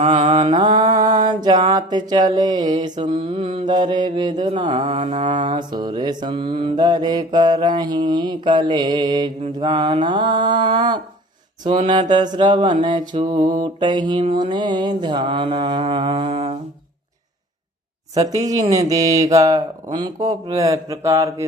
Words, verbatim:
नाना जात चले सुंदर विदु नाना सुर सुंदर करही कलेज गाना सुनत श्रवण छूटहि मुने ध्याना। सती जी ने देखा उनको प्रकार के